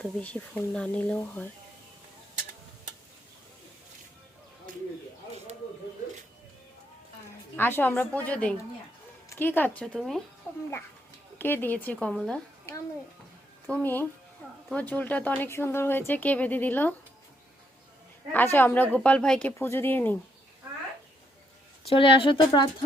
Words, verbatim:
অত বেশি ফুল না নিলেও হয়। আসো আমরা পুজো দেই। কি খাচ্ছ তুমি? কে দিয়েছে কমলা? তুমি? তোমার চুলটা তো অনেক সুন্দর হয়েছে, কে বেঁধে দিল? আসো আমরা গোপাল ভাইকে পুজো দিয়ে নিই। চলে আসো তো প্রার্থনা।